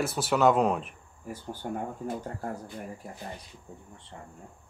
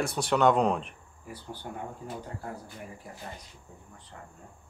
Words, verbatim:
Eles funcionavam onde? Eles funcionavam aqui na outra casa velha aqui atrás, que foi de Machado, né?